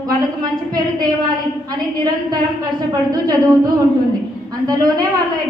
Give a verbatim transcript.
వాళ్ళకి మంచి పేరు తేవాలి అని నిరంతరం కష్టపడుతూ చదువుతూ ఉంటుంది. అంతలోనే వాళ్ళ